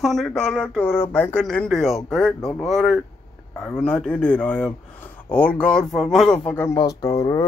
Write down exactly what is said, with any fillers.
one hundred dollars to the bank in India, okay? Don't worry. I'm not Indian. I am old god from motherfucking Moscow.